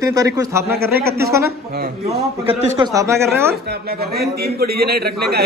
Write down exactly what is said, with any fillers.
कितनी तारीख को स्थापना कर रहे हैं? इकतीस को ना, इकतीस को स्थापना कर रहे हैं और स्थापना कर रहे हैं। तीन को डीजे नाइट रखने का